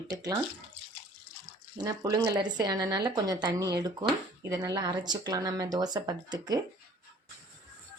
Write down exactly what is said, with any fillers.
விட்டுக்கலாம். ஏன்னா புழுங்கல் அரிசி ஆனனால கொஞ்சம் தண்ணி எடுக்கும். இதை நல்லா அரைச்சிக்கலாம் நம்ம தோசை பதத்துக்கு.